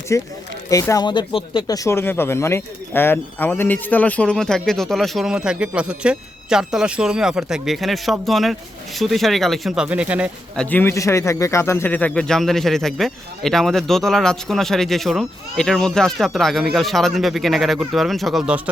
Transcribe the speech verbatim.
এইটা আমাদের প্রত্যেকটা শোরুমে পাবেন, মানে আমাদের নিচতলা শোরুমে থাকবে, দোতলা শোরুমে থাকবে, প্লাস হচ্ছে চারতলা শোরুমে অফার থাকবে। এখানে সব ধরনের সুতি শাড়ি কালেকশন পাবেন। এখানে জিমিচু শাড়ি থাকবে, কাতান শাড়ি থাকবে, জামদানি শাড়ি থাকবে। এটা আমাদের দোতলা রাজকন্যা শাড়ি যে শোরুম, এটার মধ্যে আসলে আপনারা আগামীকাল সারাদিন ব্যাপী কেনাকাটা করতে পারবেন। সকাল দশটা